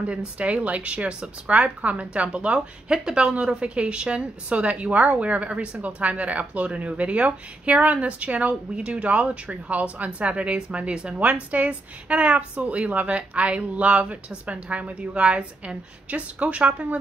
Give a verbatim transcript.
and stay. Like, share, subscribe, comment down below, hit the bell notification so that you are aware of every single time that I upload a new video. Here on this channel, we do Dollar Tree hauls on Saturdays, Mondays, and Wednesdays, and I absolutely love it. I love to spend time with you guys and just go shopping with